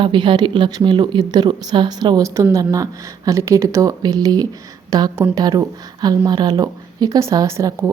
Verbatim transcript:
ఆ విహారి లక్ష్మిలు ఇద్దరు సహస్ర వస్తుందన్న అలికిడితో వెళ్ళి దాక్కుంటారు అల్మారాలో. ఇక సహస్రకు